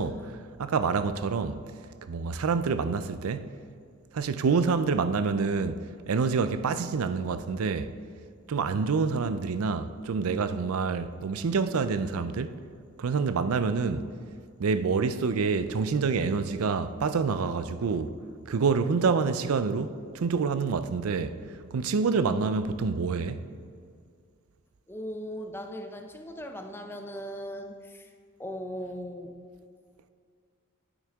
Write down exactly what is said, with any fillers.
아까 말한 것처럼 그 뭔가 사람들을 만났을 때 사실 좋은 사람들을 만나면은 에너지가 그렇게 빠지진 않는 것 같은데 좀 안 좋은 사람들이나 좀 내가 정말 너무 신경 써야 되는 사람들, 그런 사람들 만나면은 내 머릿속에 정신적인 에너지가 빠져나가가지고 그거를 혼자만의 시간으로 충족을 하는 것 같은데, 그럼 친구들 만나면 보통 뭐 해? 어, 나는 일단 친구들 만나면은 어